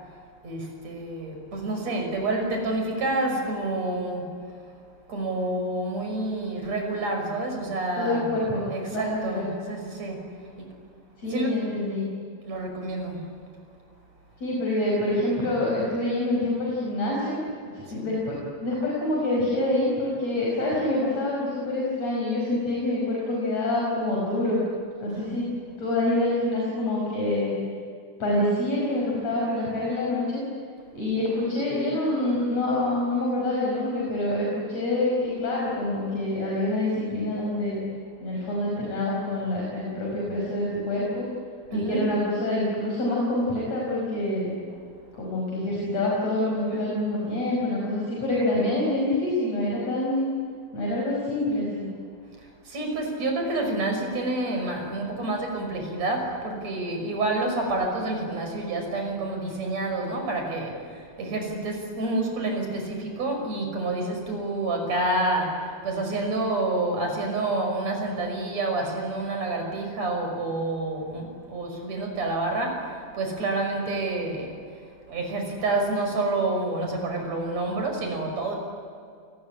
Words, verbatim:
este, pues no sé, te, vuelve, te tonificas como, como muy regular, ¿sabes? O sea, bueno, exacto, sí, sí, sí. Sí, sí, lo, lo recomiendo. Sí, porque por ejemplo, estuve yendo un tiempo al gimnasio, después, después como que dejé de ir porque, ¿sabes que me pasaba algo súper extraño? Yo sentía que mi cuerpo quedaba como duro. No sé si tú has ido al gimnasio como que parecía que me costaba relajar en la noche y escuché, yo no, no, no me acordaba del nombre, pero escuché que claro, como que había una disciplina donde en el fondo entrenabas con la- el propio peso de tu cuerpo y que era una cosa incluso más completa porque como que ejercitabas todos los músculos al mismo tiempo, una cosa así, pero que también es difícil, no era tan, no era algo simple así. Sí, pues yo creo que al final sí tiene un poco más de complejidad, porque igual los aparatos del gimnasio ya están como diseñados, ¿no? Para que ejercites un músculo en específico y como dices tú acá, pues haciendo, haciendo una sentadilla o haciendo una lagartija o, o, o subiéndote a la barra, pues claramente ejercitas no solo, no sé, por ejemplo, un hombro, sino todo